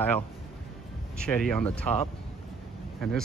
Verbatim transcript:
Cherry on the top, and this